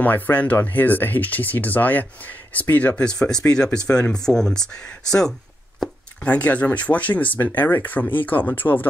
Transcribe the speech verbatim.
my friend on his H T C Desire, speeded up his speeded up his phone in performance. So, thank you guys very much for watching. This has been Eric from e cartman twelve.